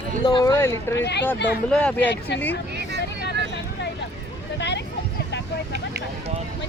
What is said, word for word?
लोळ literally इतका दमलोय आम्ही actually.